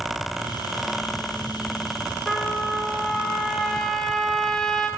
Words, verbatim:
(no speech)